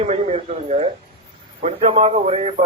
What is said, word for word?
இருக்குதுங்க. கொஞ்சமாக உரையை